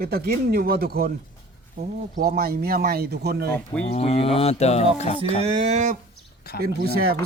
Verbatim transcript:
เป็นตะกินอยู่ว่าทุกคนโอ้ผัวใหม่เมียใหม่ทุกคนเลยคุยคุยเนาะเติมซื้อเป็นผู้แช่ผู้